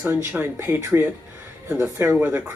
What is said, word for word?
Sunshine Patriot and the Fairweather